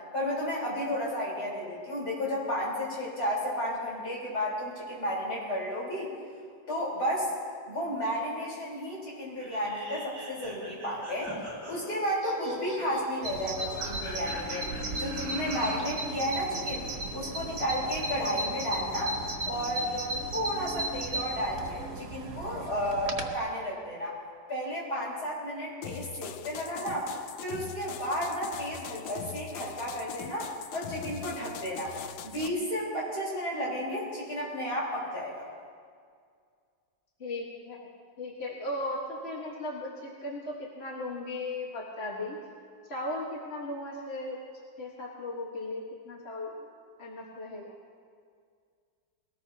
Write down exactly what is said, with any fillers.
पर मैं तुम्हें अभी थोड़ा सा आइडिया दे देती हूँ। देखो जब पाँच से छः चार से पाँच घंटे के बाद तुम चिकन मैरिनेट कर लोगी तो बस वो मैरिनेशन ही चिकन बिरयानी का सबसे ज़रूरी पार्ट है। उसके बाद तो कुछ भी खास नहीं रह जाता चिकन बिरयानी में। जो तुमने मैरिनेट किया है ना चिकन, उसको निकाल के कढ़ाई में डालना और थोड़ा सा तेल और डाल के चिकन को पकाने रख देना। पहले पाँच सात मिनट तेज सेक पे लगाना, फिर उसके बाद ना तेज सेक हल्का कर देना और चिकन को ढक देना। बीस से पच्चीस मिनट लगेंगे, चिकन अपने आप पक जाएगा। ठीक है, ठीक है। ओ तो फिर मतलब चिकन तो कितना लूंगी बता दी। चावल कितना लूँ ऐसे छह सात लोगों के लिए कितना चावल एनफ रहेगा?